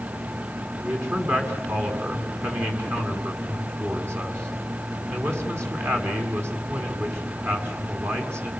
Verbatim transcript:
We had turned back to follow her, having encountered her towards us, and Westminster Abbey was the point at which we passed from the lights and